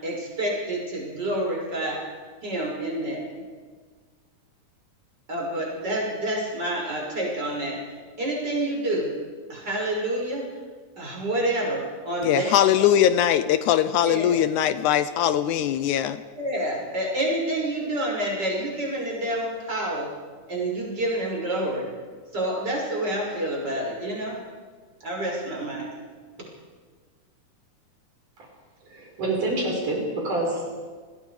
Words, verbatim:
expected to glorify him in that. Uh, but that, that's my uh, take on that. Anything you do, hallelujah, uh, whatever. On yeah, hallelujah night. They call it hallelujah yeah. night by Halloween, yeah. Yeah, uh, anything you do on that day, you're giving the devil power and you're giving him glory. So that's the way I feel about it, you know? I rest my mind. Well, it's interesting because